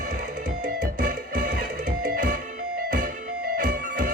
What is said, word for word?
(no speech)